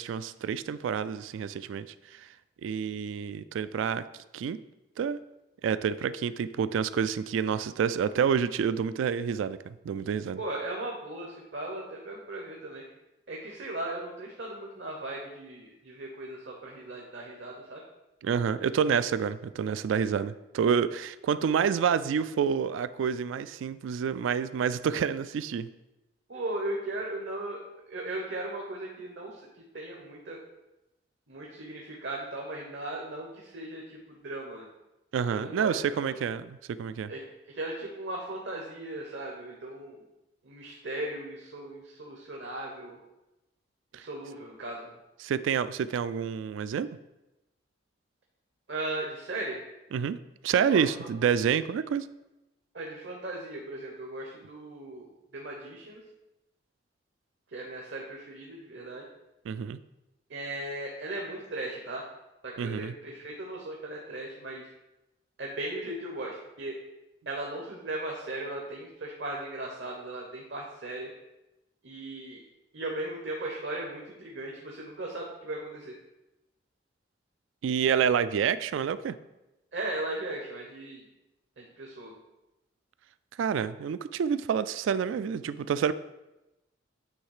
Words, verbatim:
assisti umas três temporadas, assim, recentemente. E tô indo pra quinta. É, tô indo pra quinta e, pô, tem umas coisas assim que, nossa, até, até hoje eu, te- eu dou muita risada, cara. Dou muita risada. Pô, é uma boa, se pá, eu até pego pra ver também. É que, sei lá, eu não tenho estado muito na vibe de, de ver coisa só pra risar, dar risada, sabe? Aham. Eu tô nessa agora. Eu tô nessa da risada. Tô- Quanto mais vazio for a coisa e mais simples, eu- mais, mais eu tô querendo assistir. Pô, eu quero, não, eu, eu quero uma coisa que não, se- que tenha muita, muito significado e tal, mas na, não que seja tipo drama. Por Aham. exemplo, Não, eu sei como é que é. Eu sei como é que é. é, é que ela é tipo uma fantasia, sabe? Ou então um mistério insol- insolucionável, insolúvel, no caso, né? Você tem, al- você tem algum exemplo? Ah, de série? Uhum. Sério, Pô, isso? fan- Desenho, qualquer coisa. ah, de fantasia, por exemplo, eu gosto do The Magicians, que é a minha série preferida, de verdade. Uhum. É, ela é muito trash, tá? Só que eu tenho Uhum. perfeita noção que ela é trash, mas é bem do jeito que eu gosto, porque ela não se leva a sério, ela tem suas partes engraçadas, ela tem parte séria e, e ao mesmo tempo a história é muito intrigante, você nunca sabe o que vai acontecer. E ela é live action? Ela é o quê? É, é live action, é de, é de pessoa. Cara, eu nunca tinha ouvido falar dessa série na minha vida. Tipo, tua série.